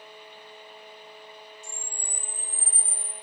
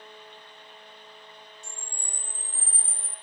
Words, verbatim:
(no speech)